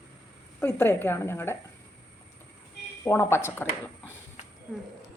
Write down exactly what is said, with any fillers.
അപ്പോൾ ഇത്രയൊക്കെയാണ് ഞങ്ങളുടെ ഓണ പച്ചക്കറികൾ.